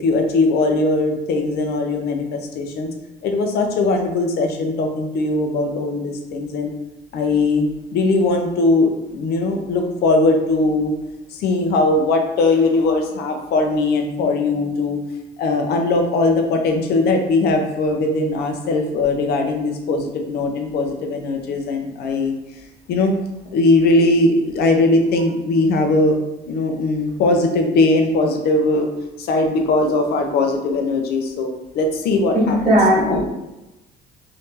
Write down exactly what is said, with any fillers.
you achieve all your things and all your manifestations. It was such a wonderful session talking to you about all these things, and I really want to, you know, look forward to see how what the universe have for me and for you to uh, unlock all the potential that we have uh, within ourselves uh, regarding this positive note and positive energies. And I, you know, we really, I really think we have a, you know, mm, positive day and positive uh, side because of our positive energy. So let's see what happens. Exactly.